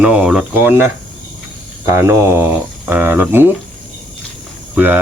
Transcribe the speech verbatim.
นอรถก้อนนะกานออ่ารถหมูเพื่อ